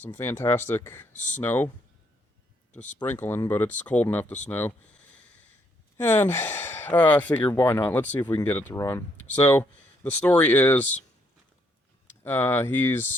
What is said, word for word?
Some fantastic snow. Just sprinkling, but it's cold enough to snow. And uh, I figured, why not? Let's see if we can get it to run. So, the story is, uh, he's